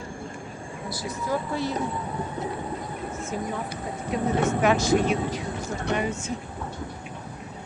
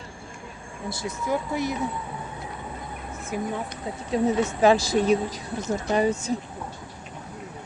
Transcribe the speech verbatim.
Шестерка їде. Сімнадцятка, тільки вони десь далі їдуть, розвертаються.